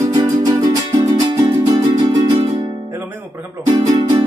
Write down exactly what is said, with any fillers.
Es lo mismo, por ejemplo.